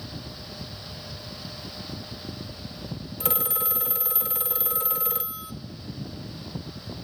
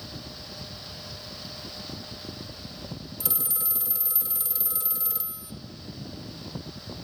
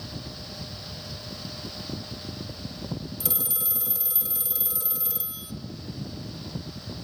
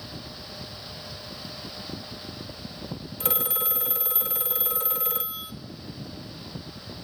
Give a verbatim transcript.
(no speech)